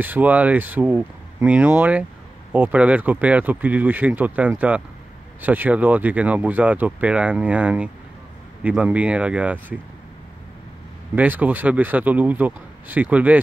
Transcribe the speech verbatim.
sessuale su minore o per aver coperto più di duecentottanta sacerdoti che hanno abusato per anni e anni di bambini e ragazzi. Vescovo sarebbe stato dovuto, sì, quel vescovo